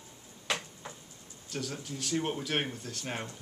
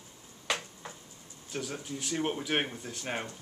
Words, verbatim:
Does it, do you see what we're doing with this now?